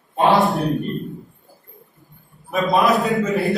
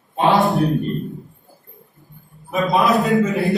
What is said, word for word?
पांच दिन की, मैं पांच दिन पे नहीं